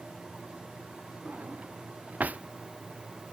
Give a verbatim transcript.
(no speech)